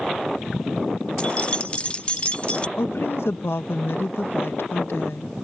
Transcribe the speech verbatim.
Opening the box and ready to bite or die.